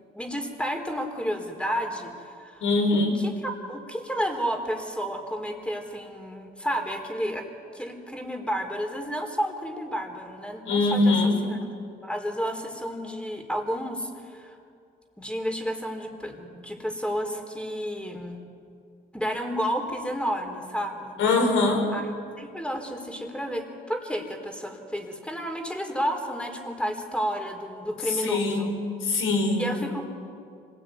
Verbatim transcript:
Me desperta uma curiosidade, o que Uhum. que, o que que levou a pessoa a cometer, assim, sabe, aquele, aquele crime bárbaro? Às vezes não só um crime bárbaro, né? Não só de assassinato. Uhum. Às vezes eu assisto um de alguns de investigação de, de pessoas que deram golpes enormes, sabe? Aí Aham. eu sempre gosto de assistir pra ver por que que a pessoa fez isso. Porque normalmente eles gostam, né, de contar a história do, do criminoso. Sim, E aí eu sim. fico